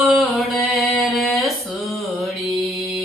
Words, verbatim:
सोड